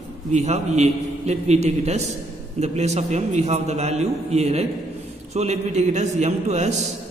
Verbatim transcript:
we have A. Let we take it as, in the place of M we have the value A, right? So let me take it as M two as